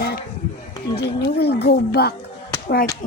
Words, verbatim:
that, and then you will go back right